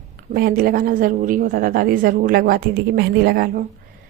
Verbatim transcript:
मेहंदी लगाना ज़रूरी होता था, दादी ज़रूर लगवाती थी कि मेहंदी लगा लो।